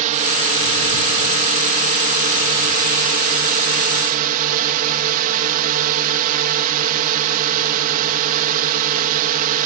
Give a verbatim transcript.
(no speech)